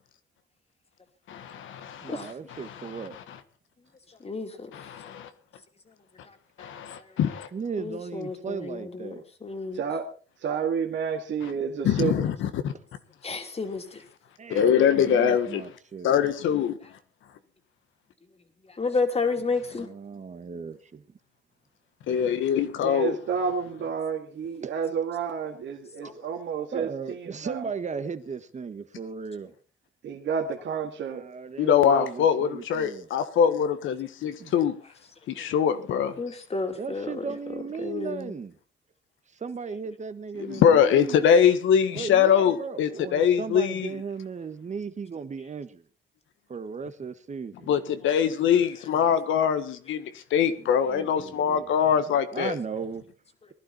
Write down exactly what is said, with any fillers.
Liar for what? Jesus. Niggas don't even play like that. So, sorry, Maxie. It's a super. See, Misty. Yeah, that nigga averaging thirty-two. What about Tyrese Maxey? Oh, yeah, shit. Yeah, yeah, he cold. Can't stop him, dog. He has arrived. It's, it's almost his uh, team. Somebody got to hit this nigga for real. He got the contract. Uh, you know why I fuck with him, Trey? I fuck with him because he's six two. He's short, bro. That shit don't even mean nothing. Somebody hit that nigga. Bro, in today's league, hey, Shadow, in today's league. Hit him in his knee, he going to be injured for the rest of the season. But today's league, small guards is getting extinct, bro. Ain't no small guards like that. I know.